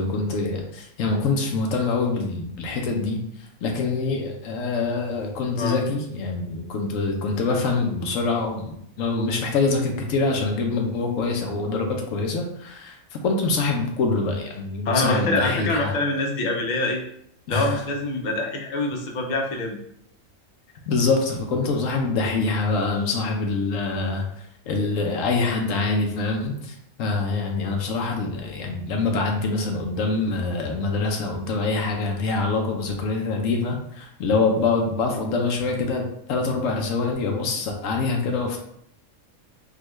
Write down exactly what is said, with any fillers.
كنت يعني ما كنتش مهتم قوي بالحتت دي، لكني آه كنت اه. ذكي يعني، كنت كنت بفهم بسرعة، ما- مش محتاج أذاكر كتير عشان أجيب مجموع كويس أو درجات كويسة. فكنت مصاحب كله بقى، يعني انا مصاحب بحترم على فكره، بحترم الدحيحة. الناس دي قوي، اللي هي ايه، اللي هو مش لازم يبقى دحيح قوي بس يبقى بيعرف يلم. بالظبط، فكنت مصاحب الدحيحة بقى، مصاحب ال ال أي حد عادي، فاهم. فيعني أنا بصراحة ال- يعني لما بعدي مثلا قدام آه، مدرسة أو قدام أي حاجة ليها علاقة بذكريات قديمة، اللي هو بقعد بقف قدامها شوية كده تلات أربع ثواني، أبص عليها كده